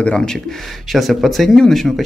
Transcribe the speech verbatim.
грамчик. Сейчас я подсоединю, начну качать.